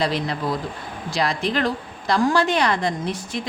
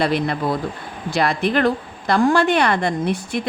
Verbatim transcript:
ವೆನ್ನಬಹುದು. ಜಾತಿಗಳು ತಮ್ಮದೇ ಆದ ನಿಶ್ಚಿತ